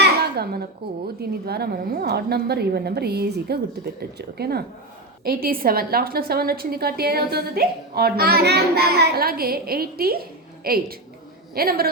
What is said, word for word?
ఇలాగా మనకు దీని ద్వారా మనము ఆడ్ నెంబర్ ఈవెన్ నెంబర్ ఈజీగా గుర్తుపెట్టచ్చు. ఓకేనా, ఎయిటీ సెవెన్ లాస్ట్లో సెవెన్ వచ్చింది కాబట్టి ఏమవుతుంది ఆడ్ నెంబర్. అలాగే ఎయిటీ ఎయిట్ ఏ నెంబర్